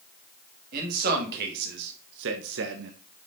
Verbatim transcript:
"In some cases," said Sadnan.